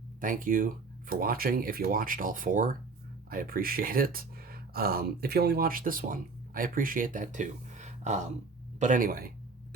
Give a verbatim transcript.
Thank you for watching. If you watched all four, I appreciate it. Um, if you only watched this one, I appreciate that too. Um, but anyway,